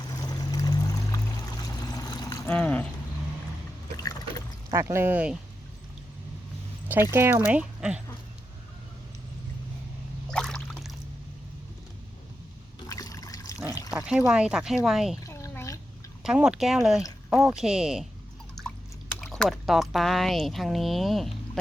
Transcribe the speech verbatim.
อ่าตักเลยใช้แก้วไหมอ่ะตักให้ไวตักให้ไวทั้งหมดแก้วเลยโอเคขวดต่อไปทางนี้